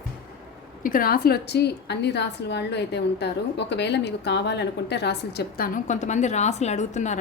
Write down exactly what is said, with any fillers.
ఇక రాసులు వచ్చి అన్ని రాసుల వాళ్ళు అయితే ఉంటారు. ఒకవేళ మీకు కావాలనుకుంటే రాసులు చెప్తాను. కొంతమంది రాసులు అడుగుతున్నారు